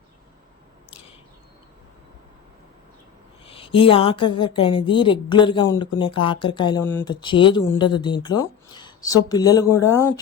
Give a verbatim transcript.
ఈ ఆకాకరకాయ అనేది రెగ్యులర్గా వండుకునే కాకరకాయలో ఉన్నంత చేదు ఉండదు దీంట్లో. సో పిల్లలు కూడా